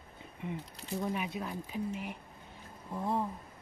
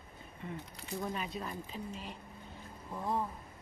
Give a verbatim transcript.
음, 이건 아직 안 폈네. 오.